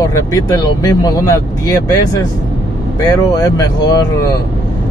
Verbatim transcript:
repiten lo mismo unas diez veces, pero es mejor